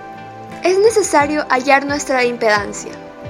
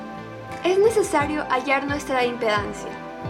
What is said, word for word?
Es necesario hallar nuestra impedancia.